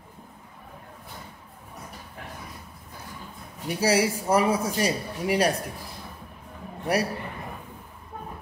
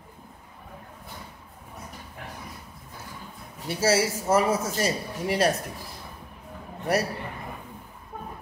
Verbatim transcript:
because it's almost the same in elastic, right?